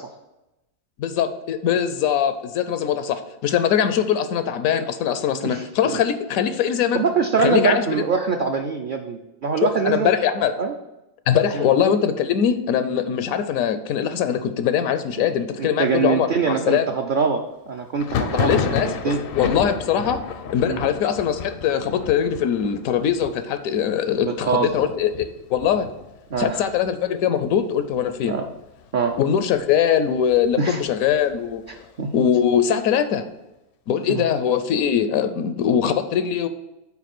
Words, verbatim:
بالظبط بالظبط ازاي تنظم وقتك صح، مش لما ترجع من الشغل تقول اصل انا تعبان اصل انا اصل انا اصل انا خلاص خليك خليك فقير زي ما انت، خليك عايش من واحنا تعبانين يا ابني. ما هو الواحد انا امبارح يا احمد امبارح والله وانت بتكلمني انا مش عارف انا كان ايه اللي حصل، انا كنت بنام عايز مش قادر، انت بتتكلم معايا تقول لي عمر مع السلامه. انا كنت هضربك انا كنت معلش انا اسف والله بصراحه امبارح على فكره اصلا انا صحيت خبطت رجلي في الترابيزه وكانت حالتي اتخضيت قلت والله صحيت الساعه ثلاثة الفجر كده مخضوض قلت هو انا فين؟ والنور شغال واللابتوب شغال والساعه ثلاثة بقول ايه ده هو في ايه، وخبطت رجلي